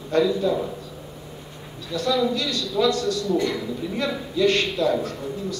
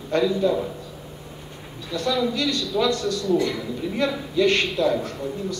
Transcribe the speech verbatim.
арендовать. На самом деле ситуация сложная. Например, я считаю, что одним из